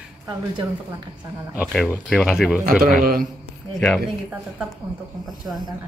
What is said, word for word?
Terlalu jauh untuk langkah ke sana. Oke Bu, terima kasih Bu. Siap. Jadi kita tetap untuk memperjuangkan